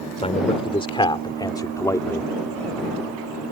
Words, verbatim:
Simon lifted his cap and answered politely.